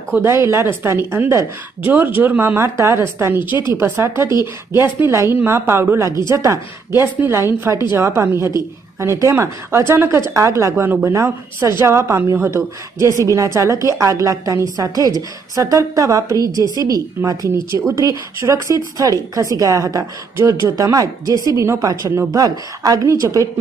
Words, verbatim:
ખોદાયેલા રસ્તાની અંદર જોર જોરમાં મારતા રસ્તા નીચેથી પસાર થતી ગેસની લાઇનમાં પાવડો લાગી જતાં ગેસની લાઇન ફાટી જવા પામી હતી અને તેમાં અચાનક જ આગ લાગવાનો બનાવ સર્જાવા પામ્યો હતો। જેસીબીના ચાલકે આગ લાગતાની સાથે જ સતર્કતા વાપરી જેસીબીમાંથી નીચે ઉતરી સુરક્ષિત સ્થળે ખસી ગયા હતા। જોત જોતામાં જ જેસીબીનો પાછળનો ભાગ આગની ઝપેટમાં